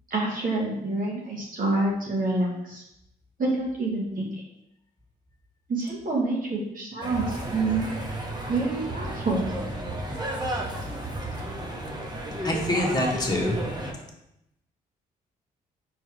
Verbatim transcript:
After a minute, I start to relax without even thinking. And simple nature sounds can be really powerful. I feel that too.